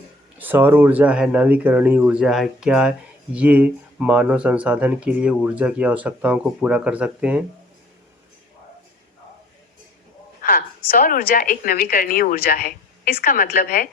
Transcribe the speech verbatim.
सौर ऊर्जा है, नवीकरणीय ऊर्जा है, क्या ये मानव संसाधन के लिए ऊर्जा की आवश्यकताओं को पूरा कर सकते हैं? हाँ, सौर ऊर्जा एक नवीकरणीय ऊर्जा है। इसका मतलब है